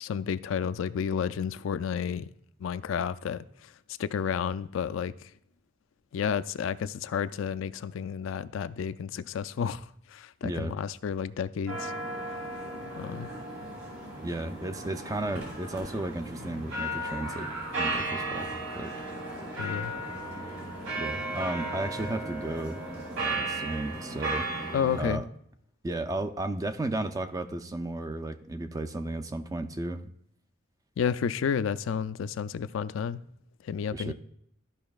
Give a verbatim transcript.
some big titles like League of Legends, Fortnite, Minecraft that stick around, but like yeah, it's I guess it's hard to make something that that big and successful that yeah. can last for like decades. Um, yeah, it's it's kind of it's also like interesting looking at the trends like in retrospect. But, yeah. yeah. Um, I actually have to go uh, soon, so. Oh, okay. Uh, yeah, I'll I'm definitely down to talk about this some more, or like maybe play something at some point too. Yeah, for sure. That sounds that sounds like a fun time. Hit me up. For sure.